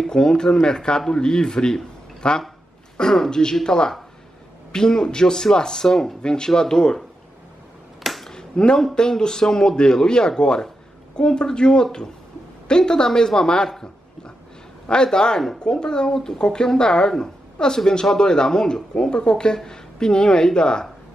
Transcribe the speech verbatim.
encontra no Mercado Livre, tá? Digita lá, pino de oscilação, ventilador. Não tem do seu modelo, e agora? Compra de outro, tenta da mesma marca. Ah, é da Arno? Compra da outro, qualquer um da Arno. Ah, se o ventilador é da Mundio, compra qualquer pininho aí da,